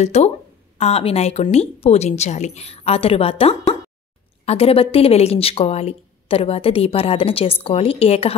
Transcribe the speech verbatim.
తో ఆ వినాయకుడిని పూజించాలి. ఆ తరువాత అగరబత్తీలు వెలిగించుకోవాలి. తరువాత దీపారాధన చేసుకోవాలి. ఏక